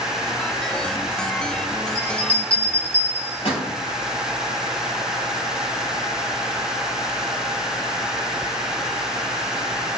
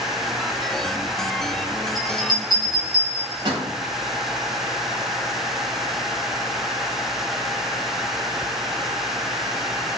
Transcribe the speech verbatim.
(no speech)